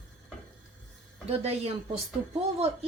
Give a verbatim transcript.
Додаємо поступово і